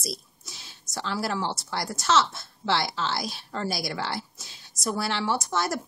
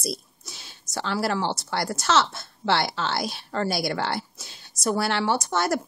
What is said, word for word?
z. So I'm going to multiply the top by I, or negative I. So when I multiply the